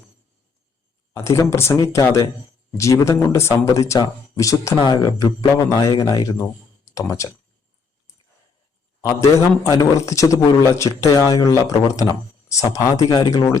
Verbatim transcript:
അധികം പ്രസംഗിക്കാതെ ജീവിതം കൊണ്ട് സംവദിച്ച വിശുദ്ധനായ വിപ്ലവ നായകനായിരുന്നു തൊമ്മച്ചൻ. അദ്ദേഹം അനുവർത്തിച്ചതുപോലുള്ള ചിട്ടയായുള്ള പ്രവർത്തനം സഭാധികാരികളോട്